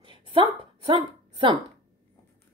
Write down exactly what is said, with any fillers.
Thump, thump, thump.